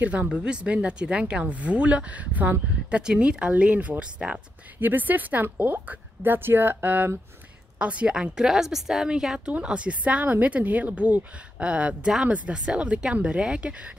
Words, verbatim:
ervan bewust bent dat je dan kan voelen van, dat je niet alleen voor staat. Je beseft dan ook dat je, um, als je aan kruisbestuiving gaat doen, als je samen met een heleboel uh, dames datzelfde kan bereiken,